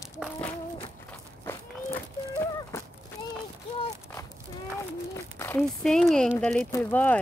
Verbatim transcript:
He's singing, the little boy.